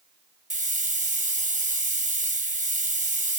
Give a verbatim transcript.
(no speech)